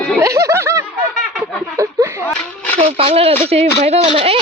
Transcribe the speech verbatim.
পাগলা হতো সেই ভয় পাবো না।